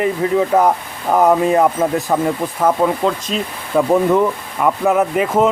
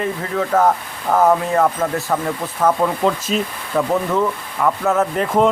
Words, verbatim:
এই ভিডিওটা আমি আপনাদের সামনে উপস্থাপন করছি। তা বন্ধু আপনারা দেখুন।